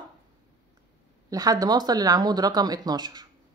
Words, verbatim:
لحد ما اوصل للعمود رقم اتناشر.